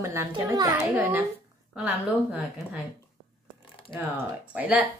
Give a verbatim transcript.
Mình làm cho nó chảy rồi nè. Con làm luôn rồi, cẩn thận. Rồi, quậy lên.